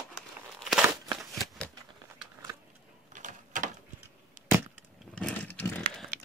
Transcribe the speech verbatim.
(no speech)